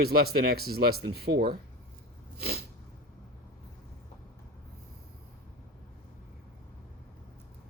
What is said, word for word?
is less than x is less than four.